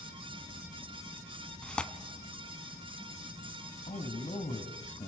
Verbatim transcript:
Oh Lord.